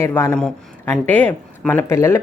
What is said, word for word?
నిర్వాణము అంటే మన పిల్లల